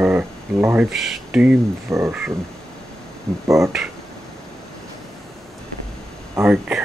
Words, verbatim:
a live Steam version, but I